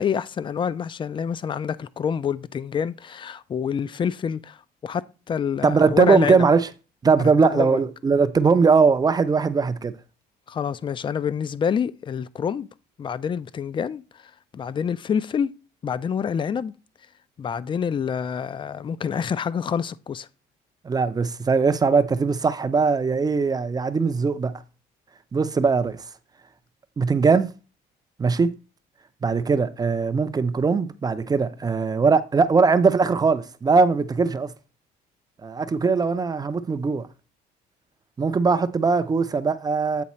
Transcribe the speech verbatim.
ايه احسن انواع المحشي؟ هنلاقي مثلا عندك الكرنب والبتنجان والفلفل، وحتى طب ال- ورق رتبهم كده العنب. معلش. طب طب لا، ارتبهم لو لك. لو رتبهم لي اه واحد واحد واحد كده. خلاص ماشي، انا بالنسبه لي الكرنب، بعدين البتنجان، بعدين الفلفل، بعدين ورق العنب، بعدين ال- ممكن اخر حاجه خالص الكوسه. لا بس اسمع بقى الترتيب الصح بقى، يا ايه يا يا عديم الذوق بقى. بص بقى يا ريس، بتنجان ماشي، بعد كده آه ممكن كرومب، بعد كده آه ورق، لا ورق عنب ده في الاخر خالص، ده ما بيتاكلش اصلا. آه، اكله كده لو انا هموت من الجوع. ممكن بقى احط بقى كوسه بقى،